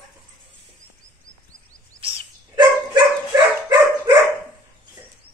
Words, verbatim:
(no speech)